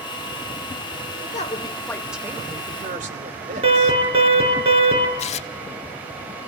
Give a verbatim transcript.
That would be quite tame in comparison with this.